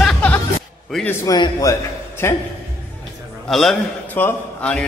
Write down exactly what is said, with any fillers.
We just went, what, ten? eleven, twelve? I don't even